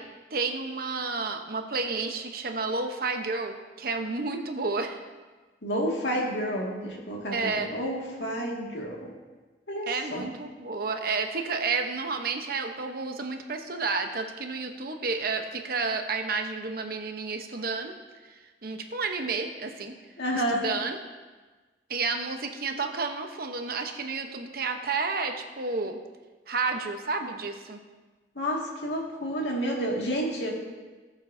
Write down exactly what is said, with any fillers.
tem uma, uma playlist que chama Lo-Fi Girl, que é muito boa. Lo-Fi Girl, deixa eu colocar aqui. É, Lo-Fi Girl. Olha é muito só. boa. É, fica, é, normalmente é, o povo usa muito para estudar. Tanto que no YouTube é, fica a imagem de uma menininha estudando, um, tipo um anime, assim, Aham. estudando. E a musiquinha tocando no fundo. No- Acho que no YouTube tem até, tipo, rádio, sabe disso? Nossa, que loucura, meu Deus. Gente,